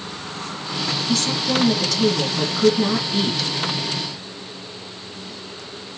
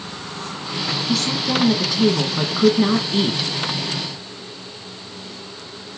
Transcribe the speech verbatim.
He sat down at the table but could not eat.